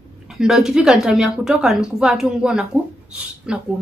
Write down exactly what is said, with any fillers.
Ndio ikifika time ya kutoka ni kuvaa tu nguo na ku na ku